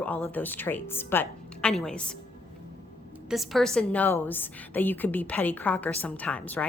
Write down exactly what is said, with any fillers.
all of those traits. But anyways, this person knows that you could be Petty Crocker sometimes, right?